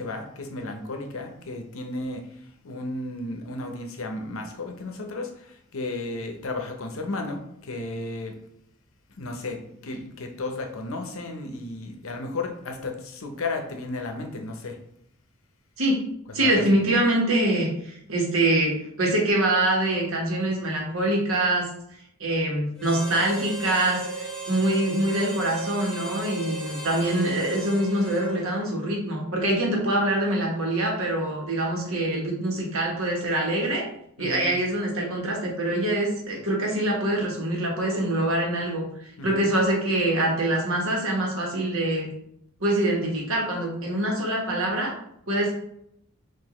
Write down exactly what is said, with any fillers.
que es melancólica, que tiene un, una audiencia más joven que nosotros, que trabaja con su hermano, que no sé, que, que todos la conocen y a lo mejor hasta su cara te viene a la mente, no sé. Sí, sí, definitivamente, este, pues sé que va de canciones melancólicas, eh, nostálgicas, muy, muy del corazón, ¿no? Y también eso mismo se ve reflejado en su ritmo, porque hay quien te puede hablar de melancolía, pero digamos que el beat musical puede ser alegre, y ahí es donde está el contraste, pero ella es, creo que así la puedes resumir, la puedes englobar en algo. Creo que eso hace que ante las masas sea más fácil de, pues, identificar, cuando en una sola palabra puedes